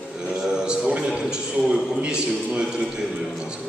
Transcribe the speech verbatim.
Створення тимчасової комісії одною третиною у нас.